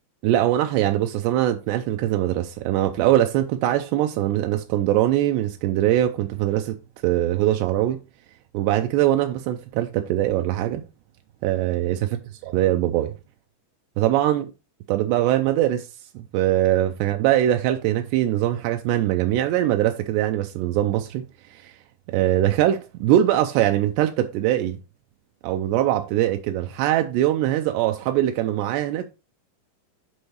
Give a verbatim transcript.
لا هو انا يعني بص، اصل انا اتنقلت من كذا مدرسه. انا في الاول اصلا كنت عايش في مصر، انا من- انا اسكندراني من اسكندريه، وكنت في مدرسه آه، هدى شعراوي. وبعد كده وانا مثلا في ثالثه ابتدائي ولا حاجه، آه، سافرت السعوديه لبابايا. فطبعا اضطريت بقى اغير مدارس. ف- فكان بقى ايه، دخلت هناك في نظام حاجه اسمها المجاميع زي المدرسه كده يعني، بس بنظام مصري. آه، دخلت دول بقى اصحى يعني من ثالثه ابتدائي او من رابعه ابتدائي كده لحد يومنا هذا. اه اصحابي اللي كانوا معايا هناك